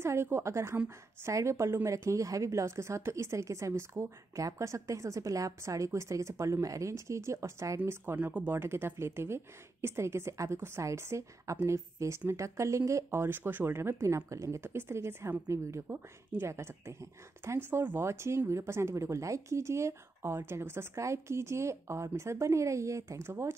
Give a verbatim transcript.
साड़ी को अगर हम साइड में पल्लू में रखेंगे हैवी ब्लाउज के साथ तो इस तरीके से हम इसको रैप कर सकते हैं। सबसे पहले आप साड़ी को इस तरीके से पल्लू में अरेंज कीजिए और साइड में इस कॉर्नर को बॉर्डर की तरफ लेते हुए इस तरीके से आप इसको साइड से अपने वेस्ट में टक कर लेंगे और इसको शोल्डर में पिन अप कर लेंगे। तो इस तरीके से हम अपनी वीडियो को एंजॉय कर सकते हैं। तो थैंक्स फॉर वॉचिंग। वीडियो पसंद है वीडियो को लाइक कीजिए और चैनल को सब्सक्राइब कीजिए और मेरे साथ बने रहिए। Thanks for watching.